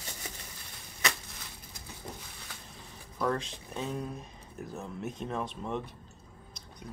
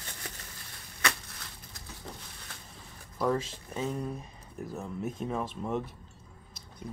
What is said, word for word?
First thing is a Mickey Mouse mug.